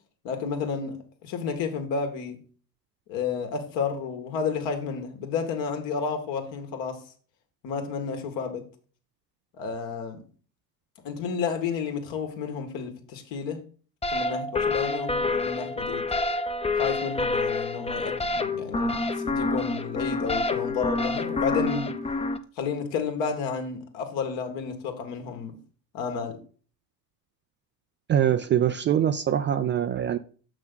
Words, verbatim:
لكن مثلا شفنا كيف مبابي آه، أثر، وهذا اللي خايف منه. بالذات أنا عندي أراخو الحين خلاص، ما أتمنى أشوفه أبد. آه، أنت من اللاعبين اللي متخوف منهم في ال- في التشكيلة، من ناحية برشلونة ومن ناحية مدريد؟ خايف منهم يعني إنهم يعني يجيبون العيد أو يكونون ضرر لهم؟ وبعدين خلينا نتكلم بعدها عن أفضل اللاعبين اللي نتوقع منهم آمال. آه، في برشلونة الصراحة أنا يعني